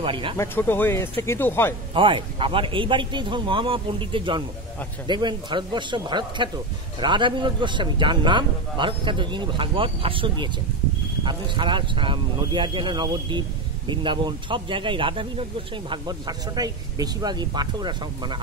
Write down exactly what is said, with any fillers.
বাড়ি না, ছোট হয়ে এসছে কিন্তু হয় হয় আবার এই বাড়িতেই ধরুন মহামহা পণ্ডিতের জন্ম। আচ্ছা, দেখবেন ভারতবর্ষ ভারত খ্যাত রাধা বিনোদ গোস্বামী, যার নাম ভারত খ্যাত, যিনি ভাগবত ভাষ্য দিয়েছেন। আপনি সারা নদিয়া জেলা নবদ্বীপ, বৃন্দাবন সব জায়গায় রাধা বিনোদ গোস্বামী ভাগবত ভাষ্যটাই বেশিরভাগই পাঠকরা মানে